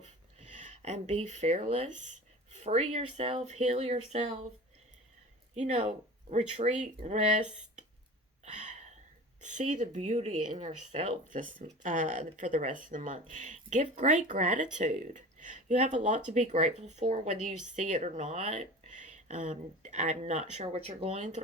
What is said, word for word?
and be fearless. Free yourself, heal yourself. You know, retreat, rest. See the beauty in yourself this uh, for the rest of the month. Give great gratitude. You have a lot to be grateful for, whether you see it or not. Um, I'm not sure what you're going through.